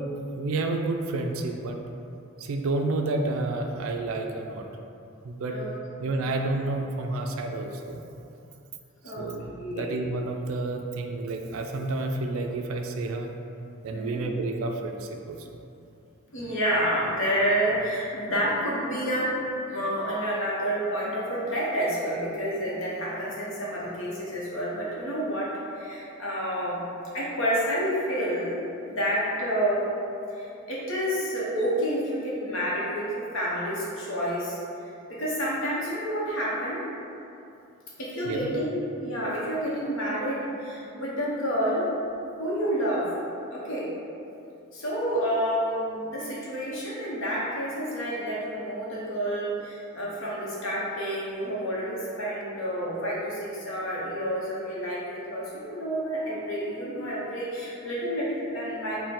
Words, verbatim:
We have a good friendship, but she don't know that uh, I like or not. But even I don't know from her side also. So that is one of the thing. Like I sometimes I feel like if I say her, then we may break our friendship also. Yeah, there that could be a uh, an- another point of a threat as well, because uh, that happens in some other cases as well. But you know what? Um, I personally feel that uh, it is okay if you get married with your family's choice, because sometimes you know what happen, if you're Yeah. getting, yeah, if you're getting married with the girl who you love, okay, so um, the situation in that case is like that you know the girl uh, from the starting, you have already spent uh, five to six uh, years of your life with her, so you know her every, you know every little bit, and by